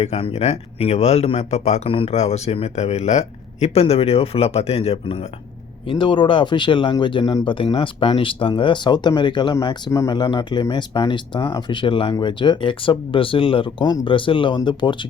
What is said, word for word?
காமிக்கிறேன். நீங்கள் வேர்ல்டு மேப்பை பார்க்கணுன்ற அவசியமே தேவையில்லை. இப்போ இந்த வீடியோவை ஃபுல்லாக பார்த்து என்ஜாய் பண்ணுங்கள். இந்த ஊரோட அஃபிஷியல் லாங்குவேஜ் என்னென்னு பார்த்தீங்கன்னா ஸ்பானிஷ் தாங்க. சவுத் அமெரிக்காவில் மேக்ஸிமம் எல்லா நாட்டிலையுமே ஸ்பானிஷ் தான் அஃபிஷியல் லாங்குவேஜ், எக்ஸப்ட் பிரேசிலில் இருக்கும். பிரேசிலில் வந்து போர்ச்சுகீஸ்